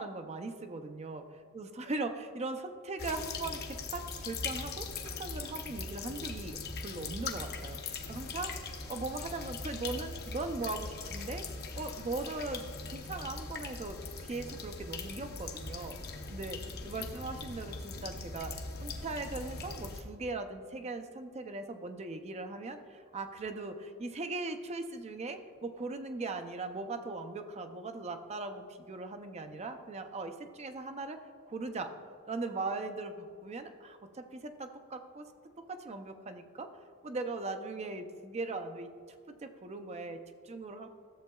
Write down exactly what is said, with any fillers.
라는 걸 많이 쓰거든요. 그래서 저희랑 이런 선택을 한번 이렇게 딱 결정하고 생각을 하고 얘기를 한 적이 별로 없는 것 같아요. 항상 어 뭐뭐 하자면 그래 너는 넌 뭐 하고 싶은데 어 너는 괜찮아 한 번 해서 계속 그렇게 넘겼거든요. 근데 말씀하신 대로 진짜 제가 선택을 해서 뭐 두 개라든지 세 개를 선택을 해서 먼저 얘기를 하면 아 그래도 이 세 개의 초이스 중에 뭐 고르는 게 아니라 뭐가 더 완벽하 뭐가 더 낫다라고 비교를 하는 게 아니라 그냥 어 이 셋 중에서 하나를 고르자라는 마인드를 바꾸면 아 어차피 셋 다 똑같고 셋 다 똑같이 완벽하니까 뭐 내가 나중에 두 개를 안 하고 이 첫 번째 고른 거에 집중을 하고